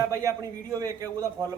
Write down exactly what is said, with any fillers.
ਬਾਈ ਆਪਣੀ ਵੀਡੀਓ ਵੇਖ ਕੇ ਉਹਦਾ ਫੁੱਲ